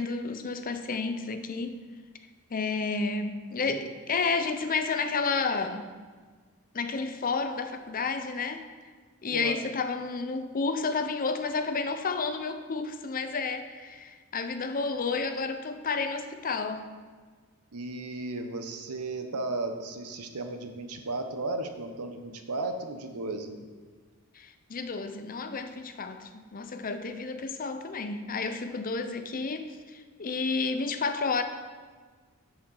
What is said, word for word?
os meus pacientes aqui. É, é, a gente se conheceu naquela, naquele fórum da faculdade, né? E aí você tava num, num curso, eu tava em outro, mas eu acabei não falando o meu curso, mas é, a vida rolou e agora eu tô, parei no hospital. E você tá nesse sistema de vinte e quatro horas, plantão de vinte e quatro ou de doze? De doze, não aguento vinte e quatro. Nossa, eu quero ter vida pessoal também. Aí eu fico doze aqui e vinte e quatro horas.